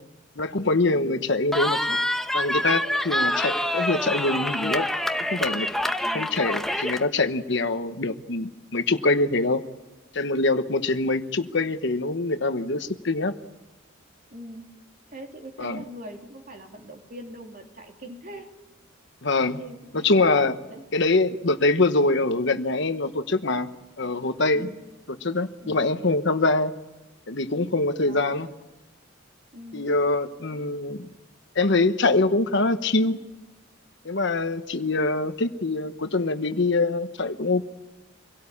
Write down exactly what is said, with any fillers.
Nó cũng có nhiều người chạy nhưng mà và người ta thường chạy có người chạy nhiều nghỉ á, không phải không chạy thì người ta chạy một lèo được mấy chục cây như thế đâu. Chạy một lèo được một trên mấy chục cây như thế nó người ta phải giữ sức kinh lắm. Ừ. Thế chị mới thấy một người cũng không phải là vận động viên đâu mà chạy kinh thế. Vâng, nói chung là cái đấy đợt đấy vừa rồi ở gần nhà em nó tổ chức mà ở Hồ Tây tổ chức đấy, nhưng mà em không tham gia tại vì cũng không có thời gian. Ừ. Thì uh, um, em thấy chạy nó cũng khá là chill. Nếu mà chị uh, thích thì uh, cuối tuần này mình đi uh, chạy cũng ok.